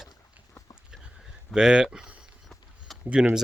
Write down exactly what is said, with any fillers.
Ve günümüze